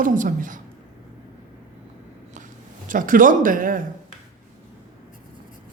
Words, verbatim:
타동사입니다. 자, 그런데